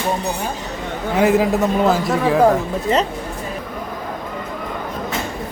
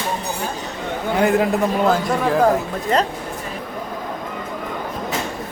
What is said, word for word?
അങ്ങനെ ഇത് രണ്ടും നമ്മൾ വാങ്ങിച്ചിരിക്കുക കേട്ടോ.